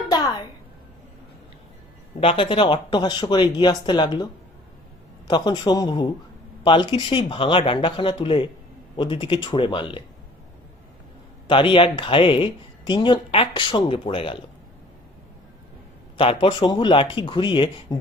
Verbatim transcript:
ডাকাতেরা অট্টহাস্য করে এগিয়ে আসতে লাগলো। তখন শম্ভু পালকির সেই ভাঙা ডান্ডাখানা তুলে ওদের দিকে ছুঁড়ে মারলে। তারই এক ঘায়ে তিনজন একসঙ্গে পড়ে গেল। তারপর শম্ভু লাঠি ঘুরিয়ে